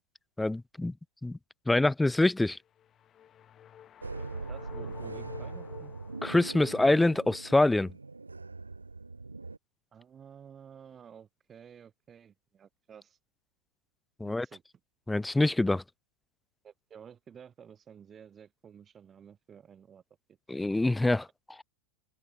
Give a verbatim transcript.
Ja, Weihnachten ist wichtig. Krass, wo, wo liegt Weihnachten? Christmas Island, Australien. Ah, okay, okay. Ja, krass. Alright. Witzig. Hätte ich nicht gedacht. Hätte ich auch nicht gedacht, aber es ist ein sehr, sehr komischer Name für einen Ort auf jeden Fall. Mm, ja.